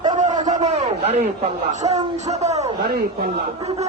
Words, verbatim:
এবারে যাবো দাঁড়িয়ে পাল্লা সংসদ দাঁড়িয়ে পাল্লা।